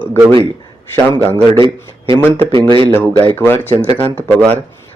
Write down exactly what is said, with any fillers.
गवळी, श्याम गांगर्डे, हेमंत पिंगळे, लहू गायकवाड, चंद्रकांत पवार,